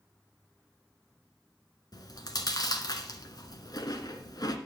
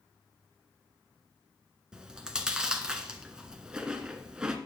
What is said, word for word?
(no speech)